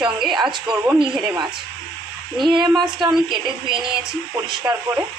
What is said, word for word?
সঙ্গে আজ করব নিহেরে মাছ। নিহেরে মাছটা আমি কেটে ধুয়ে নিয়েছি পরিষ্কার করে।